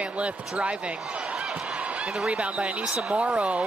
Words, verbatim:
Lift driving, and the rebound by Anissa Morrow.